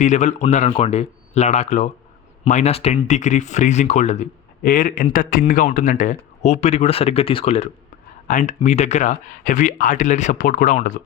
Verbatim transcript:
Sea level ఉన్నారనుకోండి, లడాఖ్లో minus ten degree freezing cold. అది air ఎంత థిన్గా ఉంటుందంటే ఊపిరి కూడా సరిగ్గా తీసుకోలేరు. అండ్ మీ దగ్గర హెవీ ఆర్టిలరీ సపోర్ట్ కూడా ఉండదు.